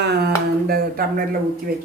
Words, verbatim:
இந்த டம்ளரில் ஊற்றி வைக்க